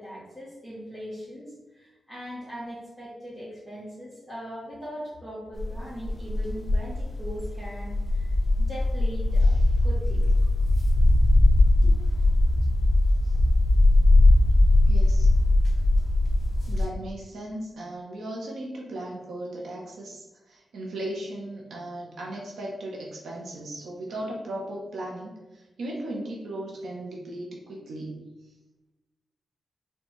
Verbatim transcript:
taxes, inflations, and unexpected expenses. Uh, without proper planning, even twenty crores can deplete uh, quickly. Yes, that makes sense. And we also need to plan for the taxes, inflation, and unexpected expenses. So, without a proper planning, even twenty crores can deplete quickly.